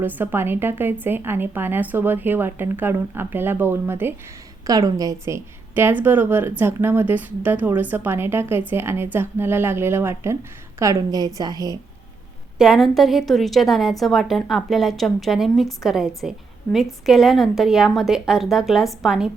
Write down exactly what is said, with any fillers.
थोडंसं पाणी टाकायचं आहे आणि पाण्यासोबत हे वाटण काढून आपल्याला बाउलमध्ये काढून घ्यायचं आहे। त्याचबरोबर झाकणामध्ये सुद्धा थोडंसं पाणी टाकायचं आहे आणि झाकणाला लागलेलं वाटण काढून घ्यायचं आहे। त्यानंतर हे तुरीच्या दाण्याचं वाटण आपल्याला चमच्याने मिक्स करायचं आहे। मिक्स केल्यानंतर यामध्ये अर्धा ग्लास पाणी